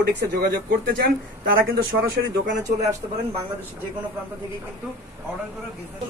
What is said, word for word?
রোবোটিক্সে যোগাযোগ করতে চান তারা কিন্তু সরাসরি দোকানে চলে আসতে পারেন। বাংলাদেশের যে কোনো প্রান্ত থেকে কিন্তু অর্ডার করে বিজনেস